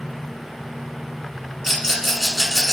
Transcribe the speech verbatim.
(no speech)